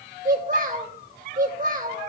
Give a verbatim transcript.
Be quiet. Be quiet.